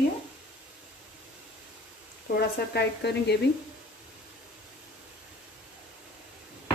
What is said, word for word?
थोड़ा सा टाइट करेंगे भी।